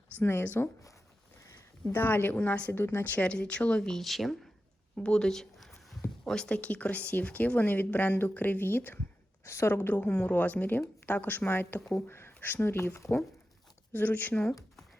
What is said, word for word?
знизу. Далі у нас йдуть на черзі чоловічі. Будуть ось такі кросівки, вони від бренду Кревіт в сорок другому розмірі. Також мають таку шнурівку зручну.